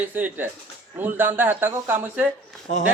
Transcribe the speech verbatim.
এটা মূল দান্দা হাতাকো কাম হইছে